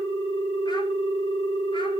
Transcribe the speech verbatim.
(no speech)